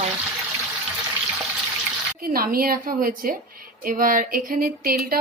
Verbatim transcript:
নামিয়ে রাখা হয়েছে। এবার এখানে তেলটা